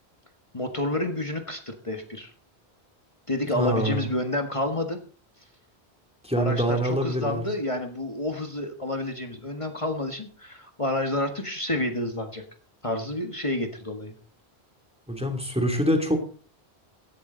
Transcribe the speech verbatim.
Motorların gücünü kıstırttı F bir. Dedi ki alabileceğimiz Ha. bir önlem kalmadı. Yani daha Araçlar ne çok hızlandı. alabilirler? Yani bu o hızı alabileceğimiz önlem kalmadığı için bu araçlar artık şu seviyede hızlanacak tarzı bir şey getirdi olayı. Hocam sürüşü de çok